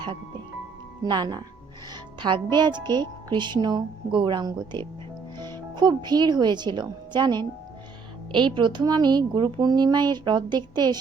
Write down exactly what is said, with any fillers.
থাকবে না, না থাকবে আজকে কৃষ্ণ গৌরাঙ্গদেব। খুব ভিড় হয়েছিল জানেন। এই প্রথম আমি গুরু পূর্ণিমায় রথ দেখতে